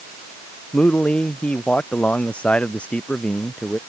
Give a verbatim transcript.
Moodily he walked along the side of the steep ravine to which